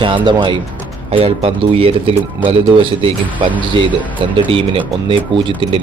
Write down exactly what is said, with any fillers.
ശാന്തമായും അയാൾ പന്ത് ഉയരത്തിലും വലതുവശത്തേക്കും പഞ്ച് ചെയ്ത് തന്റെ ടീമിന് ഒന്നേ പൂജ്യത്തിന്റെ